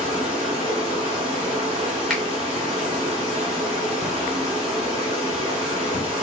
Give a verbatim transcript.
(no speech)